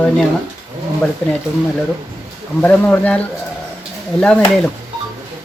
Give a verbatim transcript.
തന്നെയാണ് അമ്പലത്തിന് ഏറ്റവും നല്ലൊരു അമ്പലം എന്ന് പറഞ്ഞാൽ എല്ലാ നിലയിലും